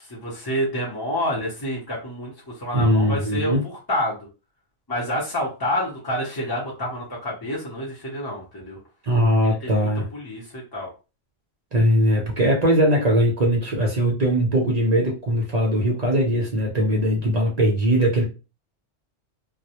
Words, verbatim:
Se você der mole, assim, ficar com muito discurso lá na mão, vai ser o Uhum. furtado. Mas assaltado, do cara chegar e botar a arma na tua cabeça, não existe ele não, entendeu? Porque Ah, tem muita tá. polícia e tal. Tem, né? Porque, é, pois é, né, cara? E quando a gente, assim, eu tenho um pouco de medo quando fala do Rio, por causa disso, né? Tenho medo aí de bala perdida, aquele